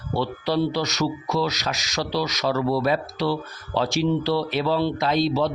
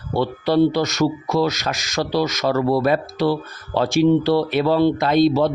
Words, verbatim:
অত্যন্ত সূক্ষ্ম, শাশ্বত, সর্বব্যাপ্ত, অচিন্ত্য এবং তাই বদ্ধ